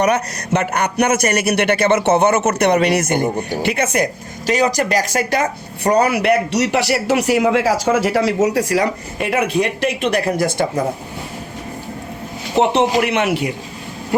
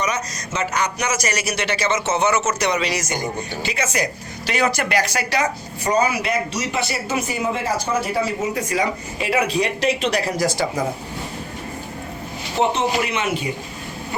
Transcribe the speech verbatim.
করা, বাট আপনারা চাইলে কিন্তু এটাকে আবার কভারও করতে পারবেন ইজিলি, ঠিক আছে। তো এই হচ্ছে ব্যাক সাইডটা, ফ্রন্ট ব্যাক দুই পাশে একদম সেম ভাবে কাজ করা, যেটা আমি বলতেছিলাম। এটার ঘেরটা একটু দেখেন জাস্ট আপনারা, কত পরিমাণ ঘের।